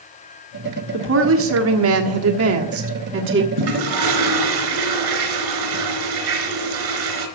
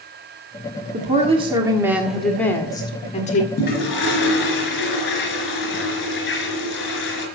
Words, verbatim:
The poorly serving man had advanced, and taken